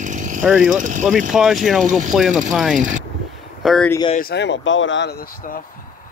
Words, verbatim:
Alrighty, let, let me pause you and I'll go play in the pine. Alrighty guys, I am about out of this stuff.